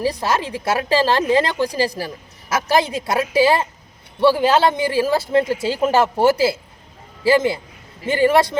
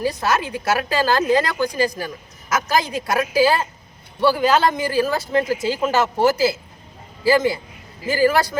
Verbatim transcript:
Sir ఇది కరెక్టేనా నేనే క్వశ్చన్ వేసినాను. అక్క ఇది కరెక్టే, ఒకవేళ మీరు ఇన్వెస్ట్మెంట్లు చేయకుండా పోతే ఏమి మీరు ఇన్వెస్ట్మెంట్